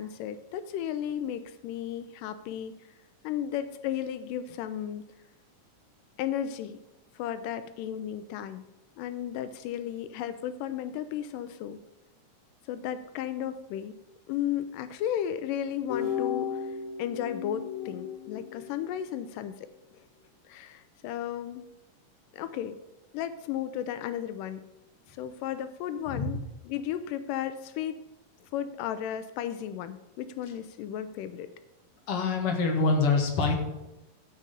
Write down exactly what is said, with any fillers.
sunset. That's really makes me happy, and that's really gives some energy for that evening time, and that's really helpful for mental peace also. So that kind of way. Mm, actually, I really want to enjoy both things, like a sunrise and sunset. So okay, let's move to the another one. So for the food one, did you prepare sweet food or a spicy one? Which one is your favorite? Uh, my favorite ones are spice.